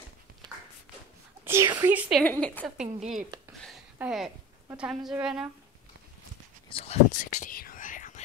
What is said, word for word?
He's staring at something deep. Okay, what time is it right now? It's eleven sixteen.